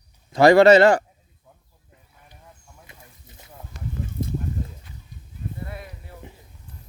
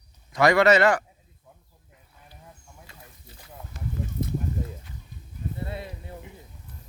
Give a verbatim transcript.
ถอยมาได้แล้ว